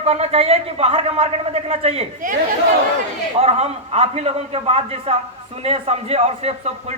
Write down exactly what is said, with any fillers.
करना चाहिए कि बाहर का मार्केट में देखना चाहिए। और हम आप ही लोगों के बात जैसा सुने समझे और सेफ सब फुल